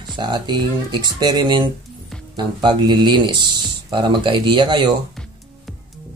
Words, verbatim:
sa ating experiment ng paglilinis. Para magka-idea kayo